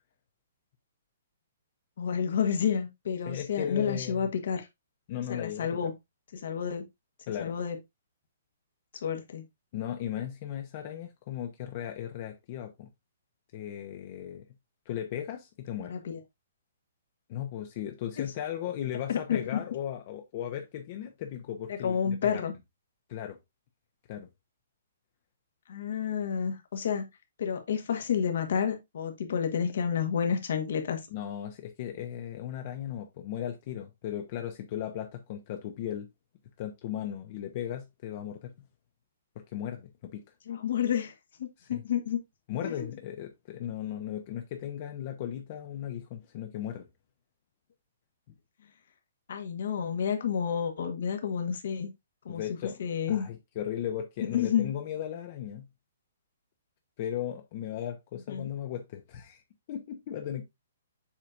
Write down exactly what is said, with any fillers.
O algo decía, pero, o Es sea, no la llegó que a picar. no, O no sea, la la llegó a picar. salvó. Se salvó de se Claro. salvó de suerte. No, y más encima esa araña es como que rea- es reactiva, po. Te... Tú le pegas y te muerde. Rápida. No, pues si tú sientes Eso. algo y le vas a pegar o a, o- o a ver qué tiene, te picó Es porque como le un pegaste. perro. Claro, claro. Ah, o sea, pero ¿es fácil de matar o tipo le tenés que dar unas buenas chancletas? No, sí, es que eh, una araña no pues, muere al tiro, pero claro, si tú la aplastas contra tu piel, está en tu mano y le pegas, te va a morder, porque muerde, no pica. Se va a morder. Sí, muerde. eh, te- no, no, no, no es que tenga en la colita un aguijón, sino que muerde. Ay, no, me da como, me da como, no sé, como De si hecho, fuese. ay, qué horrible, porque no le tengo miedo a la araña, pero me va a dar cosa Ujú. cuando me acueste. Va a tener